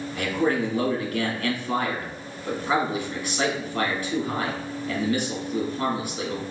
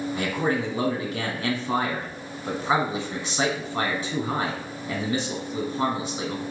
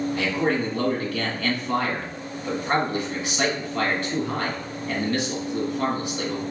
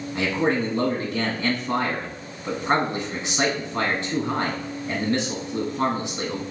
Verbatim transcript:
I accordingly loaded again and fired, but probably from excitement fired too high, and the missile flew harmlessly over